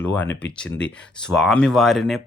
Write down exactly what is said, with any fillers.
అనిపించింది. స్వామివారినే